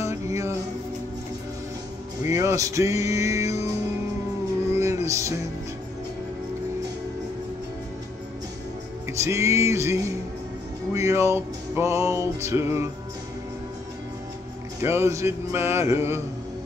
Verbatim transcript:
We are still innocent. It's easy, we all falter. It doesn't matter.